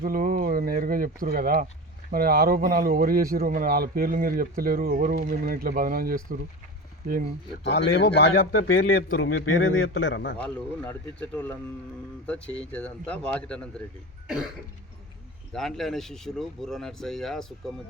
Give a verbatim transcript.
నేరుగా చెప్తారు కదా, మరి ఆరోపణలు ఎవరు చేసిరు, మరి వాళ్ళ పేర్లు మీరు చెప్తలేరు, ఎవరు మిమ్మల్ని ఇట్లా బదనాం చేస్తారు? వాళ్ళేమో బాజాప్తే పేర్లు చెప్తారు, మీరు పేరు ఏది చెప్తలేరు అన్న. వాళ్ళు నడిపించేటోళ్ళంతా చేయించేదంతా వాకిటి అనంతరెడ్డి, దాంట్లో ఆయన శిష్యులు బుర్ర నర్సయ్య, సుక్కముత్తి